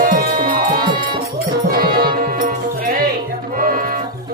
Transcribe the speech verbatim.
(no speech)